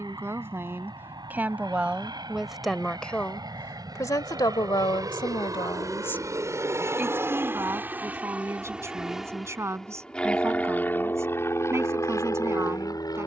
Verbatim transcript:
Grove Lane, Camberwell with Denmark Hill presents a double row of similar dwellings. Its clean breath with foliage of trees and shrubs and front gardens makes it pleasant to the eye.